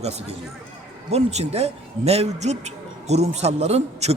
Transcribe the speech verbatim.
geliyor. Bunun için de mevcut kurumsalların çöküşü